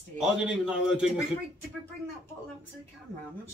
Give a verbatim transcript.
I didn't even know her doing. Did we, bring, did we bring that bottle up to the camera? I'm not